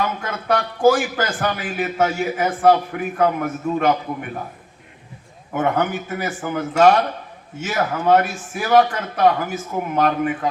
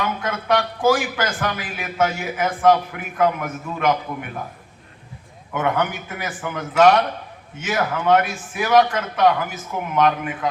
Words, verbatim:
काम करता, कोई पैसा नहीं लेता, ये ऐसा फ्री का मजदूर आपको मिला है। और हम इतने समझदार, ये हमारी सेवा करता, हम इसको मारने का